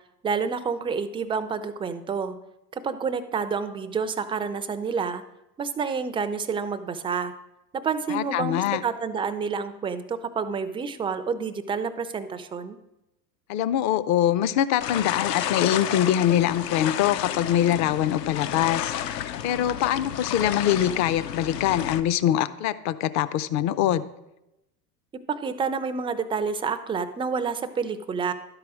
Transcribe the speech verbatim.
lalo na kung creative ang pagkukwento. Kapag konektado ang video sa karanasan nila, mas naiengganyo silang magbasa. Napansin Ah, mo bang mas tama. natatandaan nila ang kwento kapag may visual o digital na presentasyon? Alam mo, oo, mas natatandaan at naiintindihan nila ang kwento kapag may larawan o palabas. Pero paano ko sila mahilikayat balikan ang mismong aklat pagkatapos manood? Ipakita na may mga detalye sa aklat na wala sa pelikula